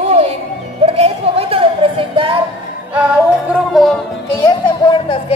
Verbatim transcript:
Porque es momento de presentar a un grupo que ya está en puertas.